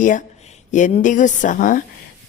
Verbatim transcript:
ಎಂದಿಗೂ ಸಹ